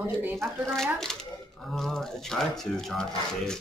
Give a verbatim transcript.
What's your name after dry out? Uh, I tried to, Jonathan Cage.